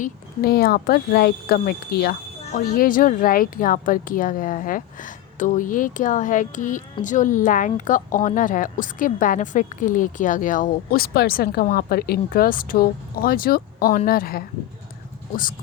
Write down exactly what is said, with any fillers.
ने यहाँ पर राइट कमिट किया, और ये जो राइट यहाँ पर किया गया है तो ये क्या है कि जो लैंड का ऑनर है उसके बेनिफिट के लिए किया गया हो, उस पर्सन का वहाँ पर इंटरेस्ट हो, और जो ऑनर है उसको